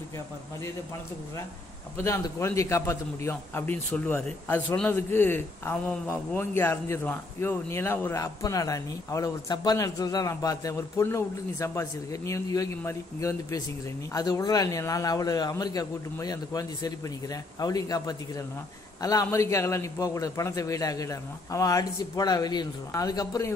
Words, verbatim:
கேட்பார், மரியாதை பணத்தை கொடுக்குறேன், அப்போ தான் அந்த குழந்தையை காப்பாற்ற முடியும் அப்படின்னு சொல்லுவார். அது சொன்னதுக்கு அவன் ஓங்கி அறிஞ்சிடுவான், யோ நீ எல்லாம் ஒரு அப்பனாடா, நீ அவளை ஒரு தப்பான இடத்துல தான் நான் பார்த்தேன், ஒரு பொண்ணை விட்டு நீ சம்பாதிச்சிருக்க, நீ வந்து யோகி மாதிரி இங்கே வந்து பேசிக்கிற, நீ அதை விடுறா, நீ நான் அவளை அமெரிக்கா கூட்டு போய் அந்த குழந்தைய சரி பண்ணிக்கிறேன், அவளையும் காப்பாற்றிக்கிறேன்னுவான். அதெல்லாம் அமெரிக்காக்கெல்லாம் நீ போகக்கூடாது, பணத்தை வீடாகிடானுவான். அவன் அடிச்சு போடா வெளியேன்றான். அதுக்கப்புறம்